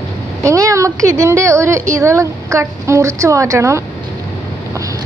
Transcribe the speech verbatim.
ഇനി നമുക്ക് ഇതിൻ്റെ ഒരു ഇതൾ കട്ട് മുറിച്ച് മാറ്റണം.